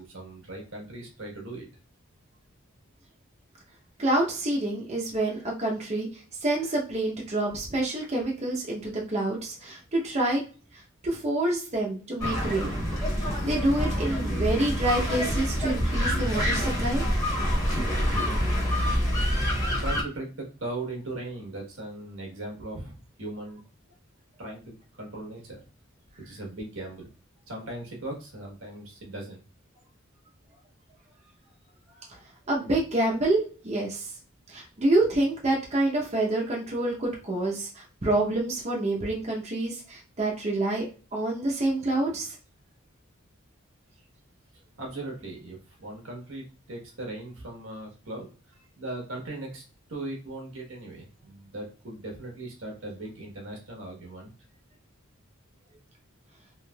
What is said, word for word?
Some dry countries try to do it. Cloud seeding is when a country sends a plane to drop special chemicals into the clouds to try to force them to make rain. They do it in very dry places to increase the water supply. Trying to trick the cloud into raining, that's an example of human trying to control nature, which is a big gamble. Sometimes it works, sometimes it doesn't. A big gamble? Yes. Do you think that kind of weather control could cause problems for neighboring countries that rely on the same clouds? Absolutely. If one country takes the rain from a cloud, the country next to it won't get anyway. That could definitely start a big international argument.